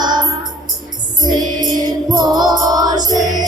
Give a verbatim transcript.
Син Божий.